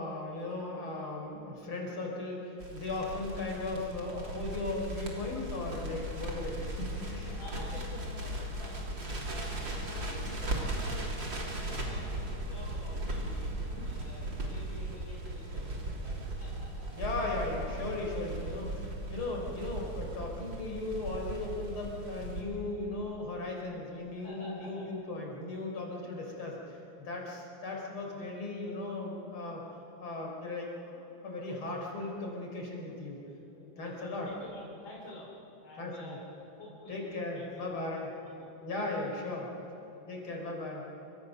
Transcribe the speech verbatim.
uh, you know um, friend circle, they often kind of uh, oppose your viewpoints, or like what is it? Yeah, yeah, yeah, surely, surely. You know, you know, you know, talking to you always opens up uh, new, you know, horizons, new, new, new viewpoints, new topics to discuss. That's that's what's really, you know, uh, uh, you know, like a very heartful communication with you. Thanks a lot. Thanks a lot. Take care. Bye bye. Yeah, yeah, sure. Take care. Bye bye.